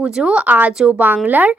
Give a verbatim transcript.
পুজো আজও বাংলার